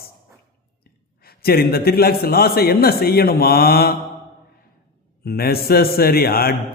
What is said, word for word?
சரி, இந்த த்ரீ லேக்ஸ் லாஸை என்ன செய்யணுமா? நெசசரி